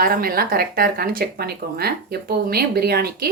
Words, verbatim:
காரம் எல்லாம் கரெக்டாக இருக்கான்னு செக் பண்ணிக்கோங்க. எப்போவுமே பிரியாணிக்கு